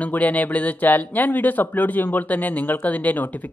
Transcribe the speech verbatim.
കൂടി എനേബിൾ ചെയ്ത് വെച്ചാൽ ഞാൻ വീഡിയോസ് അപ്ലോഡ് ചെയ്യുമ്പോൾ തന്നെ നിങ്ങൾക്ക് അതിൻ്റെ നോട്ടിഫിക്കേഷൻ